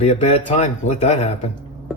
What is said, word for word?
Be a bad time. Let that happen.